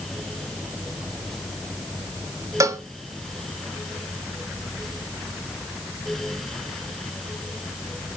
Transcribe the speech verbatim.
(no speech)